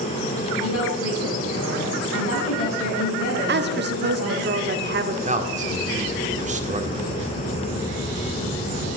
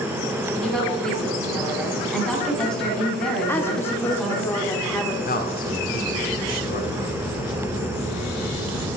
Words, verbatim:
As for suppose that girl that has a belt, she should look